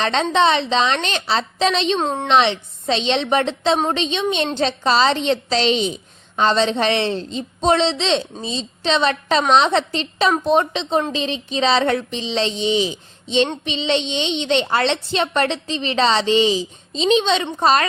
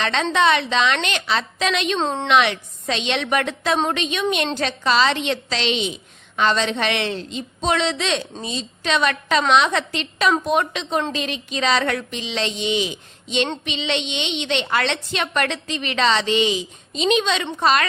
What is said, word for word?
நடந்தால்தானே அத்தனையும் உன்னால் செயல்படுத்த முடியும் என்ற காரியத்தை அவர்கள் இப்பொழுது நீட்டவட்டமாக திட்டம் போட்டு கொண்டிருக்கிறார்கள். பிள்ளையே, என் பிள்ளையே, இதை அலட்சியப்படுத்தி விடாதே. இனி வரும் கால